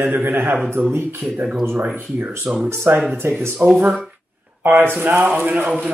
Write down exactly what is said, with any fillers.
And they're gonna have a delete kit that goes right here. So I'm excited to take this over. All right, so now I'm gonna open